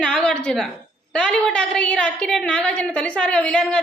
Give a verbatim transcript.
నాగార్జున టాలీవుడ్ అగ్రహీరో అక్కినేని నాగార్జున తొలిసారిగా విలన్గా